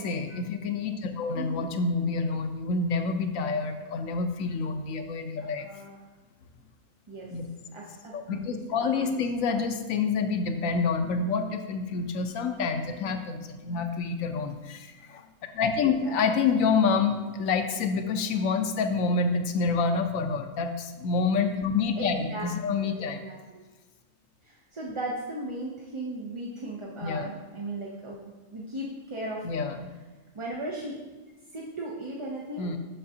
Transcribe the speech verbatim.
say if you can eat alone and watch a movie alone, you will never be tired or never feel lonely ever in your life. Yes. Yes. So, because all these things are just things that we depend on. But what if in future sometimes it happens that you have to eat alone? I think I think your mom likes it because she wants that moment. It's nirvana for her. That's moment, her me time. This is her me time. Yeah, yeah. Hmm.